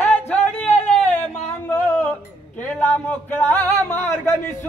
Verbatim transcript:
छोड़िए ले मांगो केला मोकळा मार्ग